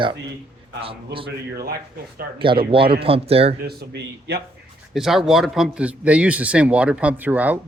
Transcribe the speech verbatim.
Yeah. See, um, a little bit of your electrical starting. Got a water ran. pump there. This will be, yep. Is our water pump, they use the same water pump throughout?